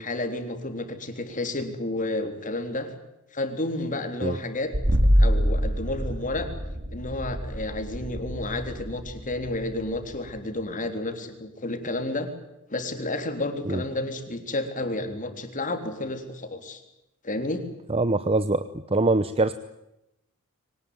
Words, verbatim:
الحالة دي المفروض ما كانتش تتحسب والكلام ده، فادوهم بقى اللي هو حاجات او قدموا لهم ورق ان هو عايزين يقوموا اعادة الماتش تاني ويعيدوا الماتش ويحددوا ميعاد ونفس كل الكلام ده، بس في الاخر برضو الكلام ده مش بيتشاف قوي، يعني الماتش اتلعب وخلص وخلاص، فاهمني؟ اه ما خلاص بقى طالما مش كارثة.